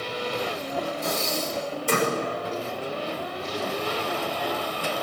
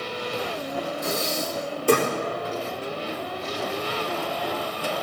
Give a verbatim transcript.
(no speech)